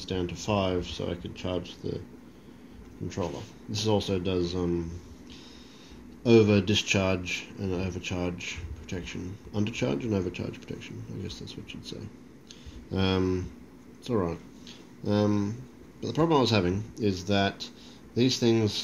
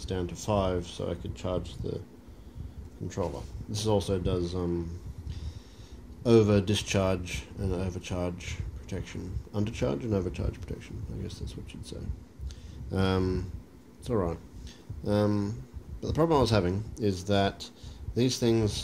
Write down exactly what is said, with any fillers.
down to five so I could charge the controller. This also does um, over discharge and overcharge protection, undercharge and overcharge protection. I guess that's what you'd say. Um, it's alright. Um, but the problem I was having is that these things